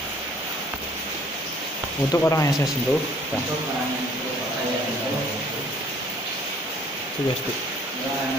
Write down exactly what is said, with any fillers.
Untuk orang yang saya sentuh, untuk orang yang sentuh, saya sentuh. Sudah,